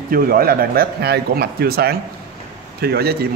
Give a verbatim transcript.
chưa gửi là đèn led hai của mạch chưa sáng. Khi gửi giá trị